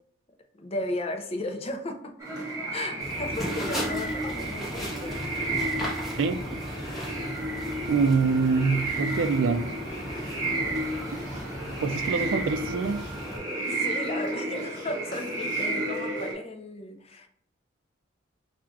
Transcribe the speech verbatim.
Debí haber sido yo. Porque yo ¿Sí? Mm, ¿Qué haría? Pues es que los dos son tristes, ¿no? Sí, la verdad es que son tristes. Como cuál es el,